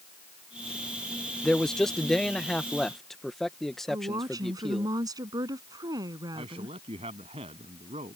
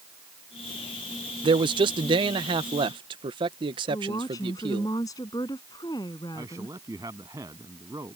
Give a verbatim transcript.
There was just a day and a half left to perfect the exceptions for the appeal. For the monster bird of prey, rather. I shall let you have the head and the rope